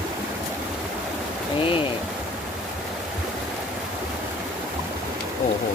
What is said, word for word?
นี่โอ้โห